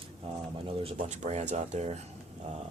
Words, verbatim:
Um, I know there's a bunch of brands out there. Uh,